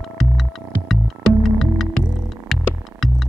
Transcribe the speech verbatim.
(no speech)